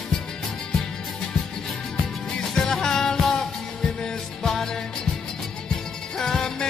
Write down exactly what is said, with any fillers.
He said, I love you in this body. I